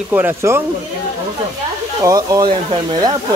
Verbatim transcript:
¿El corazón? ¿O, o de enfermedad? Pues.